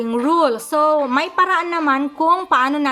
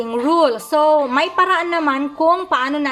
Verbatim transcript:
rule. So, may paraan naman kung paano